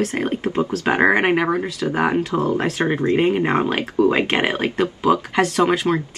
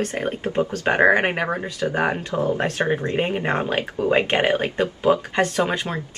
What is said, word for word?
say like the book was better, and I never understood that until I started reading, and now I'm like, ooh, I get it. Like the book has so much more